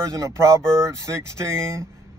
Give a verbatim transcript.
version of Proverbs sixteen,